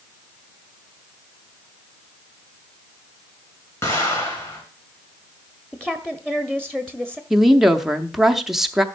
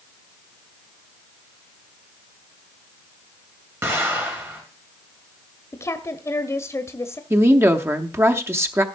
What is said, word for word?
The captain introduced her to the... He leaned over and brushed a scrap